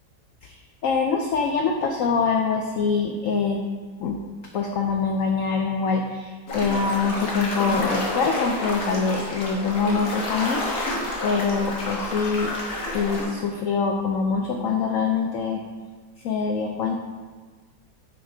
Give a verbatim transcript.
Eh, no sé, ya me pasó algo así, eh, mm, pues cuando me engañaron igual, eh, mucho tiempo después, aunque o sea, le, le tomó muchos años, pero pues sí, sí sufrió como mucho cuando realmente se dio cuenta.